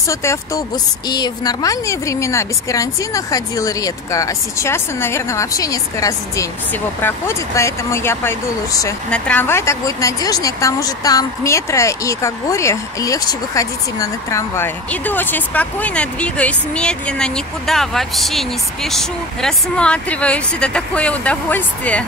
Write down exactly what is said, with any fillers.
Сотый автобус и в нормальные времена без карантина ходил редко, а сейчас он, наверное, вообще несколько раз в день всего проходит, поэтому я пойду лучше на трамвай, так будет надежнее, к тому же там к метро и к Агоре легче выходить именно на трамвае. Иду очень спокойно, двигаюсь медленно, никуда вообще не спешу, рассматриваю все это, такое удовольствие.